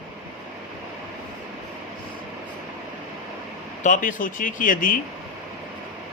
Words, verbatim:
तो आप ये सोचिए कि यदि